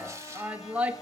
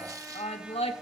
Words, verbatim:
I'd like